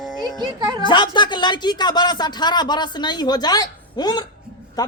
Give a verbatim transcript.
जब तक लड़की का बरस अठारह बरस नहीं हो जाए उम्र